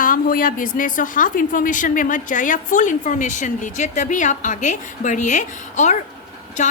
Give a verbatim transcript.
काम हो या बिजनेस हो, हाफ इन्फॉर्मेशन में मत जाइए, आप फुल इन्फॉर्मेशन लीजिए, तभी आप आगे बढ़िए। और